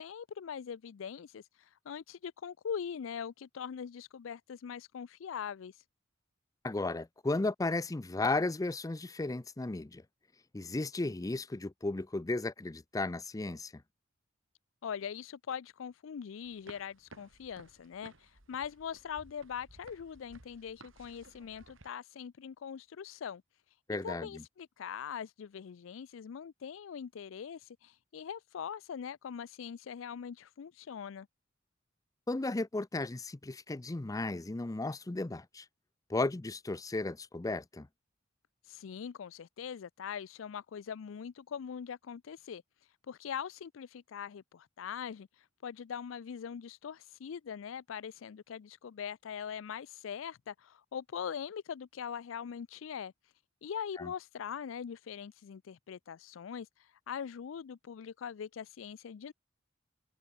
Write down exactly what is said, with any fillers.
sempre mais evidências antes de concluir, né? O que torna as descobertas mais confiáveis. Agora, quando aparecem várias versões diferentes na mídia, existe risco de o público desacreditar na ciência? Olha, isso pode confundir e gerar desconfiança, né? Mas mostrar o debate ajuda a entender que o conhecimento está sempre em construção. E também Verdade. explicar as divergências mantém o interesse e reforça, né, como a ciência realmente funciona. Quando a reportagem simplifica demais e não mostra o debate, pode distorcer a descoberta? Sim, com certeza, tá? Isso é uma coisa muito comum de acontecer, porque ao simplificar a reportagem, pode dar uma visão distorcida, né? Parecendo que a descoberta ela é mais certa ou polêmica do que ela realmente é. E aí Tá. mostrar, né, diferentes interpretações ajuda o público a ver que a ciência é dinâmica.